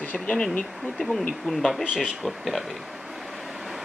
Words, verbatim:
সেটা যেন নিখুঁত এবং নিপুণভাবে শেষ করতে হবে।